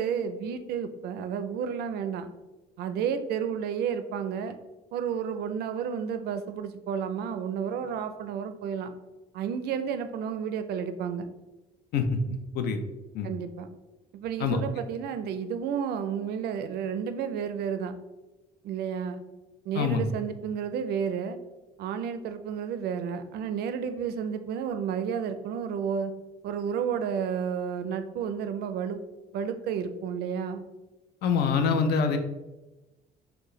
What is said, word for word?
வீட்டு இப்ப அதாவது ஊர்லாம் வேண்டாம். அதே தெருவுலயே இருப்பாங்க. ஒரு ஒரு 1 ஹவர் வந்து பஸ் புடிச்சு போலாமா, ஒன் ஹவரோ, ஒரு ஹாஃப் அன் ஹவரோ போயிடலாம். அங்கேருந்து என்ன பண்ணுவாங்க, வீடியோ கால் அடிப்பாங்க. புரியுது. ம். கண்டிப்பா. இப்ப நீங்க ஆமா. சொன்னது பார்த்தீங்கன்னா, இந்த இதுவும் உண்மையில ரெ 2மே வேறு வேறு தான். இல்லையா? நேரடி ஆமாங்க. சந்திப்புங்கிறது வேறு. ஆன்லைன் தொடர்புங்கிறது வேற. ஆனா நேரடி போய் சந்திப்புனா ஒரு மரியாதை இருக்கணும். ஒரு ஒ ஒரு உறவோட நட்பு வந்து ரொம்ப வலு வலுக்க இருக்கும் இல்லையா? ஆமா. ஆனா வந்து அது